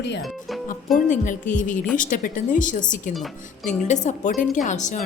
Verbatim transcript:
കൂടിയാണ്. അപ്പോൾ നിങ്ങൾക്ക് ഈ വീഡിയോ ഇഷ്ടപ്പെട്ടെന്ന് വിശ്വസിക്കുന്നു. നിങ്ങളുടെ സപ്പോർട്ട് എനിക്ക് ആവശ്യമാണ്.